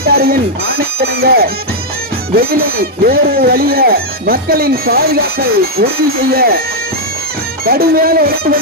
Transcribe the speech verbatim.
வெயிலை வேறு வழிய மக்களின் பாதுகாப்பை உறுதி செய்ய கடுமையாக